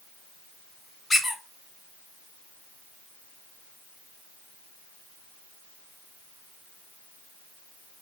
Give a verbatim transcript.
(no speech)